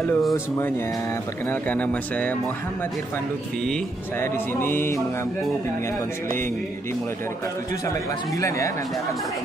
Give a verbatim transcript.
Halo semuanya, perkenalkan nama saya Muhammad Irfan Lutfi. Saya di sini mengampu bimbingan konseling. Jadi mulai dari kelas tujuh sampai kelas sembilan ya, nanti akan bertemu.